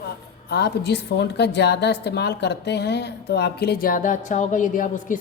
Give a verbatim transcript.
आप जिस फ़ॉन्ट का ज़्यादा इस्तेमाल करते हैं तो आपके लिए ज़्यादा अच्छा होगा। यदि आप उसकी